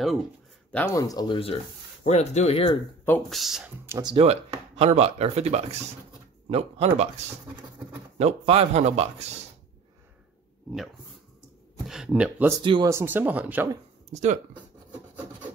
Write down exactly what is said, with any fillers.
Oh, that one's a loser. We're gonna have to do it here, folks. Let's do it. one hundred bucks, or fifty bucks. Nope, one hundred bucks. Nope, five hundred bucks. No. No. Let's do uh, some symbol hunting, shall we? Let's do it.